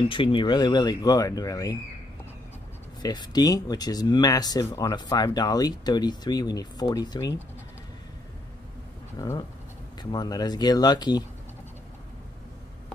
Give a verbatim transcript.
treat me really, really good, really. fifty, which is massive on a five dolly. thirty-three, we need forty-three. Oh, come on, let us get lucky.